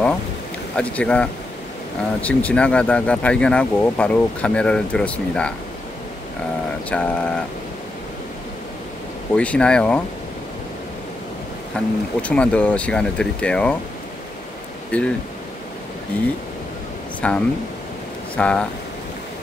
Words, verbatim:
아직 제가 어, 지금 지나가다가 발견하고 바로 카메라를 들었습니다. 어, 자, 보이시나요? 한 오 초만 더 시간을 드릴게요. 일, 이, 삼, 사,